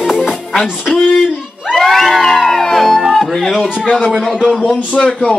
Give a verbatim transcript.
and scream. Bring it all together, we're not done. One circle.